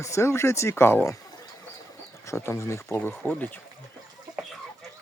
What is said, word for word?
Це вже цікаво, що там з них повиходить.